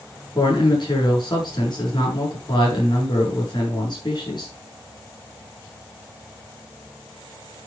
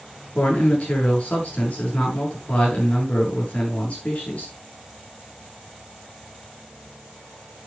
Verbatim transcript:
for an immaterial substance is not multiplied in number within one species.